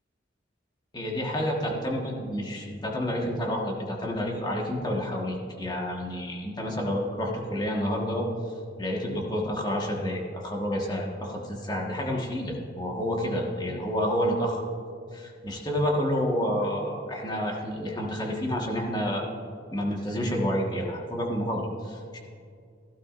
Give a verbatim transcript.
هي دي حاجة بتعتمد، مش بتعتمد عليك انت لوحدك، بتعتمد عليك عليك انت واللي حواليك. يعني انت مثلا لو رحت الكلية النهاردة لقيت الدكتور اتأخر عشر دقايق، اتأخر ربع ساعة، اتأخر تلت ساعة، دي حاجة مش في ايدك، هو هو كده يعني، هو هو اللي اتأخر. مش تقدر بقى تقول له آه، احنا احنا احنا متخلفين عشان احنا ما بنلتزمش بالمواعيد، يعني هتفوجئ في المحاضرة.